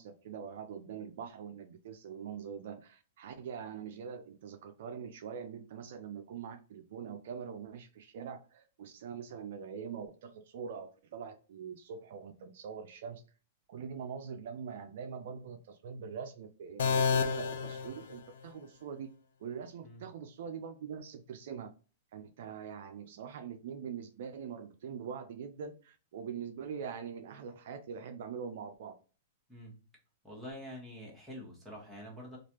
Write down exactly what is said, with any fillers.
كده وقعدوا قدام البحر وانك بترسم المنظر ده. حاجه انا مش قادر، انت ذكرتها لي من شويه ان انت مثلا لما يكون معاك تليفون او كاميرا وماشي في الشارع والسماء مثلا مغيمه وبتاخد صوره، او في طلعت الصبح وانت بتصور الشمس، كل دي مناظر لما يعني دايما بربط التصوير بالرسم في التصوير، انت بتاخد الصوره دي والرسم بتاخد الصوره دي برضه بس بترسمها. فانت يعني بصراحه الاثنين بالنسبه لي مربوطين ببعض جدا، وبالنسبه لي يعني من احلى الحاجات اللي بحب اعملهم مع بعض. امم والله يعني حلو الصراحة، يعني أنا برضك